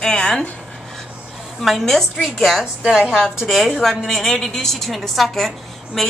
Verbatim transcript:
And my mystery guest that I have today, who I'm going to introduce you to in a second, made